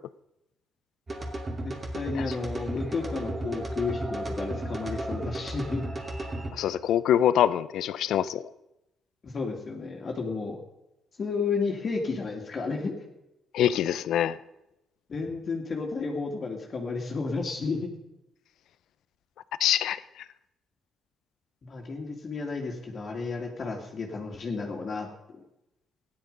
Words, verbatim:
絶対にあの無許可の航空飛行とかで捕まりそうだし、そうですね、航空法多分転職してますよ。そうですよね。あともう、普通に兵器じゃないですか、あれ。兵器ですね。全然テロ対法とかで捕まりそうだし、確かまあ現実味はないですけど、あれやれたらすげえ楽しいんだろうな。